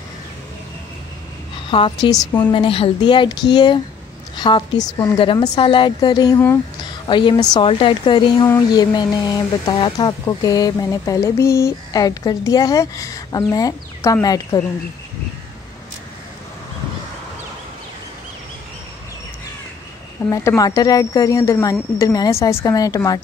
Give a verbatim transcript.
Half tea spoon मैंने हल्दी add की है, हाफ़ टी स्पून गरम मसाला ऐड कर रही हूँ और ये मैं सॉल्ट ऐड कर रही हूँ। ये मैंने बताया था आपको कि मैंने पहले भी ऐड कर दिया है, अब मैं कम ऐड करूँगी। अब मैं टमाटर ऐड कर रही हूँ, दरमियाने साइज़ का मैंने टमाटर